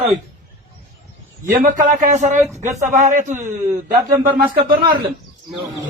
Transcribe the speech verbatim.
ሰራዊት የመከላከያ ሰራዊት ገጸ ባህሪያቱ ዳር ደንበር ማስከበር ነው አይደለም?